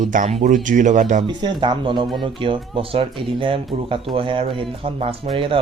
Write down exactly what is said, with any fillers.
দামবোৰো জুই লগা দাম পিছে দাম নলবনো কিয় বছৰত এদিনে উৰুকাটো আহে আৰু সেইদিনাখন মাছ মৰিকেইটা